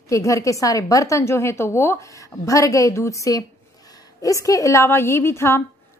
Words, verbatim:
कि घर के सारे बर्तन जो है तो वो भर गए दूध से। इसके अलावा ये भी था